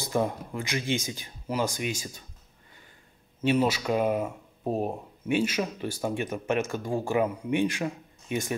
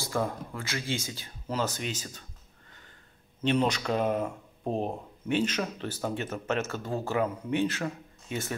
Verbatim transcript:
В джи десять у нас весит немножко поменьше, то есть там где-то порядка двух грамм меньше. Если